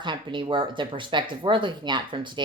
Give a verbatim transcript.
company where the perspective we're looking at from today